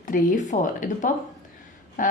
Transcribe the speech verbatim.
three four ഇതിപ്പോൾ